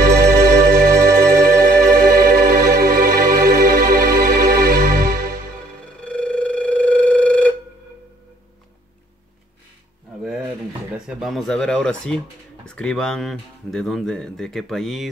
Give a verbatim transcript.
A ver, gracias. Vamos a ver ahora sí. Escriban de dónde, de qué país.